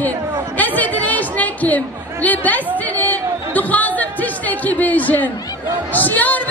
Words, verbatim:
Ez edinêj nekim, li bestini dixwazim tiştekî bêjim.